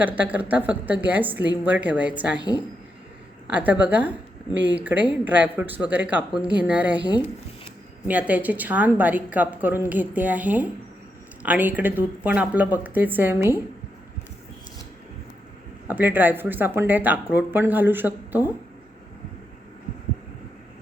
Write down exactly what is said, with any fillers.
करता करता फक्त गॅस स्लिमवर ठेवायचा आहे. आता बघा मी इकडे ड्रायफ्रूट्स वगैरे कापून घेणार आहे. मी आता याचे छान बारीक काप करून घेते आहे. आणि इकडे दूध पण आपलं बघतेच आहे मी. आपले ड्रायफ्रूट्स आपण त्यात अक्रोड पण घालू शकतो.